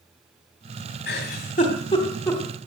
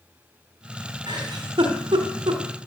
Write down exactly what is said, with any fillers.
(no speech)